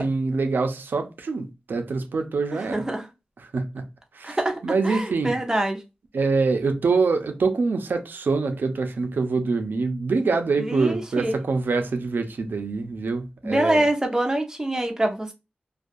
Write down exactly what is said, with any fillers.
legal, você só pshum, teletransportou, já era. Mas enfim, Verdade. é, eu tô, eu tô com um certo sono aqui, eu tô achando que eu vou dormir. Obrigado aí por, por essa Vixe. conversa divertida aí, viu? É, Beleza, boa noitinha aí pra você.